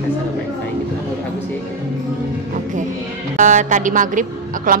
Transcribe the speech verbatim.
Asal baik-baik gitu menurut aku sih. Oke. Okay. Uh, tadi maghrib kelompok